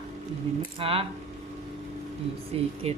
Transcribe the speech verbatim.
เห็นไหมคะสี่เกต